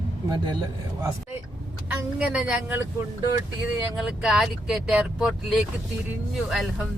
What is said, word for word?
അങ്ങനെ ഞങ്ങൾ കൊണ്ടോട്ടിന്ന് ഞങ്ങൾ കാലിക്കറ്റ് എയർപോർട്ടിലേക്ക് തിരിഞ്ഞു. അൽഹംദുലില്ലാഹ്.